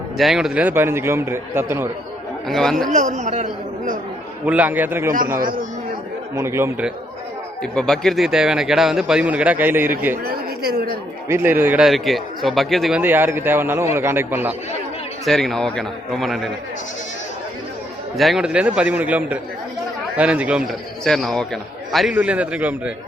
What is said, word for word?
ஜெயங்கொண்டத்துலேருந்து பதினஞ்சு கிலோமீட்டர் தத்தனூர். அங்கே வந்து உள்ள அங்கே எத்தனை கிலோமீட்டர்னா வரும்? மூணு கிலோமீட்டரு. இப்போ பக்ரீத்துக்கு தேவையான கிடா வந்து பதிமூணு கிடா கையில் இருக்குது. வீட்டில் இருபது கிடா இருக்குது. ஸோ பக்ரீத்துக்கு வந்து யாருக்கு தேவைன்னாலும் உங்களை கான்டாக்ட் பண்ணலாம். சரிங்கண்ணா, ஓகேண்ணா, ரொம்ப நன்றிண்ணா. ஜெயங்கொண்டத்துலேருந்து பதிமூணு கிலோமீட்டர் பதினஞ்சு கிலோமீட்டர். சரிண்ணா, ஓகேண்ணா. அரியலூர்லேருந்து எத்தனை கிலோமீட்டரு?